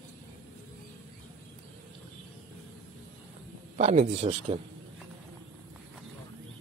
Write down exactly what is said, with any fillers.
পানি দিছস কেন?